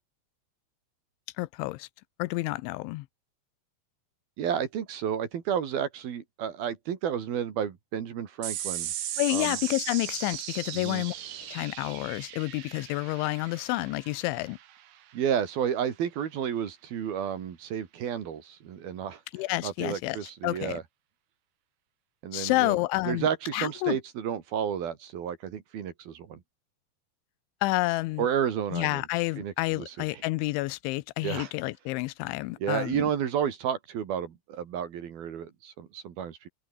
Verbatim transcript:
Or post, or do we not know? Yeah, I think so. I think that was actually uh, I think that was invented by Benjamin Franklin. Wait, yeah, Um, because that makes sense, because if they wanted more time hours, it would be because they were relying on the sun, like you said. yeah, so I I think originally it was to, um, save candles and and not Yes, not the yes, yes. electricity, Okay. yeah. And then, yeah, So, there's um, actually some how states that don't follow that still, like, I think Phoenix is one. um, Or Arizona, I yeah, mean. I Phoenix is I a I city. envy those states. I Yeah. hate daylight savings time. Yeah, you know, Um and there's always talk too about ab about getting rid of it. Some sometimes people